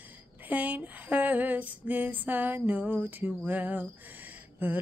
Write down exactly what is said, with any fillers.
Pain hurts, this I know too well.